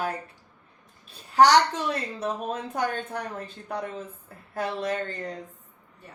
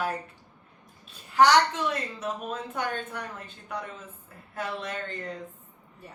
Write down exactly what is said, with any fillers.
like cackling the whole entire time, like she thought it was hilarious.